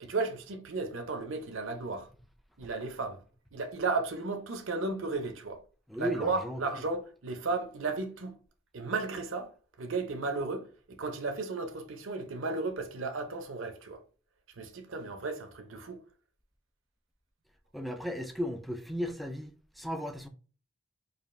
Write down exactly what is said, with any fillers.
Et tu vois, je me suis dit, punaise, mais attends, le mec, il a la gloire. Il a les femmes. Il a, il a absolument tout ce qu'un homme peut rêver, tu vois. Oui, la gloire, l'argent, les femmes, il avait tout. Et malgré ça, le gars était malheureux. Et quand il a fait son introspection, il était malheureux parce qu'il a atteint son rêve, tu vois. Je me suis dit, putain, mais en vrai, c'est un truc de fou. Ouais, mais après, est-ce qu'on peut finir sa vie sans avoir atteint son